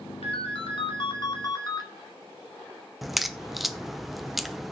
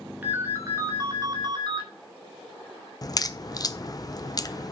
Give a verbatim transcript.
(no speech)